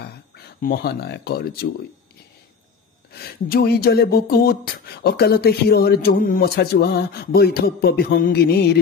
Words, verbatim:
মহানায়কৰ জুই জুই জ্বলে বুকুত অকালতে শিৰৰ জোন মছা যোৱা বৈধব্য বিহংগিনীৰ